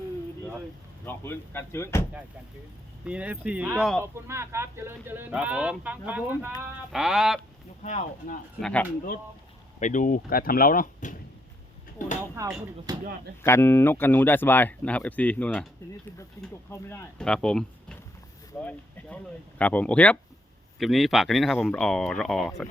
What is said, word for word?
ดีเลยรองพื้นกันชื้นใช่กันชื้นนี่เอฟซีก็ขอบคุณมากครับเจริญเจริญครับผมครับผมครับยกข้าวนะนะครับรถไปดูการทำเล้าเนาะโอ้เล้าข้าวพูดก็สุดยอดเลยกันนกกันหนูได้สบายนะครับเอฟซีนู่นน่ะทีนี้จิ้งจกเข้าไม่ได้ครับผมครับผมโอเคครับคลิปนี้ฝากกันนี้นะครับผมรอรอ